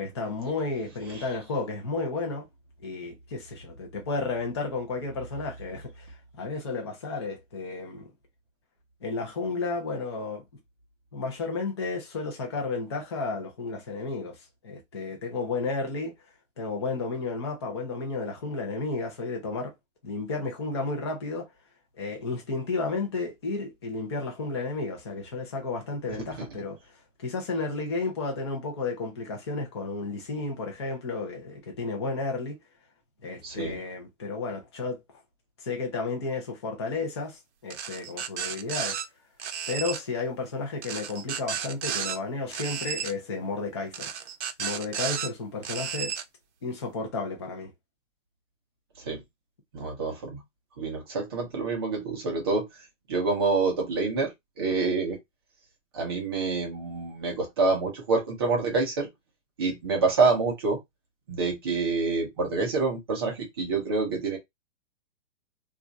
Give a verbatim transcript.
Está muy experimental en el juego, que es muy bueno. Y qué sé yo, te, te puede reventar con cualquier personaje. A mí me suele pasar, este, en la jungla, bueno, mayormente suelo sacar ventaja a los junglas enemigos. Este, tengo buen early, tengo buen dominio del mapa, buen dominio de la jungla enemiga. Soy de tomar, limpiar mi jungla muy rápido, eh, instintivamente ir y limpiar la jungla enemiga. O sea que yo le saco bastante ventaja, pero quizás en early game pueda tener un poco de complicaciones con un Lee Sin, por ejemplo, que, que tiene buen early. Sí. Este, pero bueno, yo sé que también tiene sus fortalezas, este, como sus debilidades. Pero si hay un personaje que me complica bastante, que lo baneo siempre, es eh, Mordekaiser. Mordekaiser es un personaje insoportable para mí. Sí, no, de todas formas. Opino exactamente lo mismo que tú. Sobre todo, yo como top laner, eh, a mí me, me costaba mucho jugar contra Mordekaiser. Y me pasaba mucho de que Mordekaiser era un personaje que yo creo que tiene